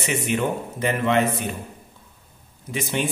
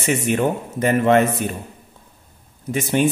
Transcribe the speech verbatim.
is zero, then y is zero. This means